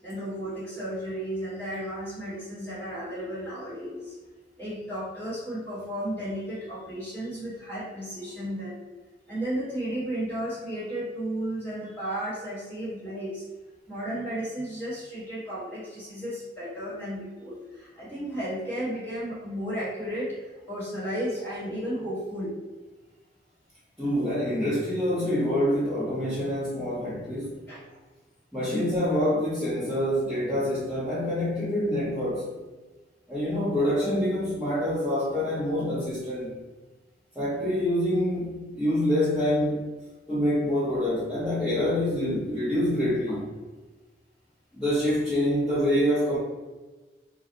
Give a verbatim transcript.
the robotic surgeries, and the advanced medicines that are available nowadays. Like doctors could perform delicate operations with high precision then. And then the three D printers created tools and the parts that saved lives. Modern medicines just treated complex diseases better than before. I think healthcare became more accurate, personalized, and even hopeful. True, and industry also evolved with automation and small factories. Machines are worked with sensors, data system, and connected with networks. And you know, production becomes smarter, faster, and more consistent. Factory using use less time to make more products, and the error is re- reduced greatly. The shift changed the way of